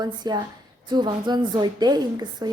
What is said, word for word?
sia chu wang chon zoi te in ka soya